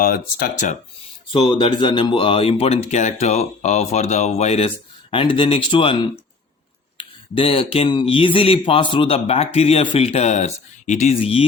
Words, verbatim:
uh, structure. So that is a number, uh, important character uh, for the virus. And the next one, they can easily pass through the bacteria filters. It is easy